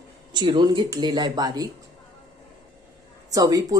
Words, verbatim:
चिरून घेतलेला आहे बारीक, चवीपुरतं